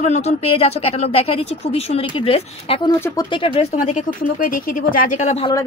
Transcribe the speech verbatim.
নতুন পেয়ে যাচ্ছ ক্যাটালগ দেখাই দিচ্ছি, খুবই সুন্দর একটি ড্রেস। এখন হচ্ছে প্রত্যেকটা ড্রেস তোমাদেরকে খুব সুন্দর করে দেখিয়ে দিব, যার যে কালার ভালো লাগে